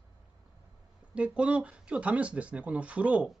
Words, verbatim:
で、この今日試すですね、このフロ